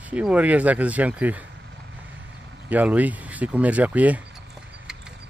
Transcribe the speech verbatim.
Și Warriors, dacă ziceam că e a lui, știi cum mergea cu ei?